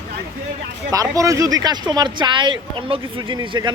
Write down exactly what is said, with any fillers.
তারপরে যদি কাস্টমার চায় অন্য কিছু জিনিস এখানে